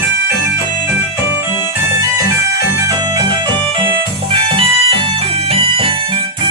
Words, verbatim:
(no speech)